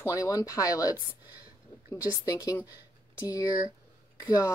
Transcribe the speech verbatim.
twenty-one Pilots. I'm just thinking, dear God.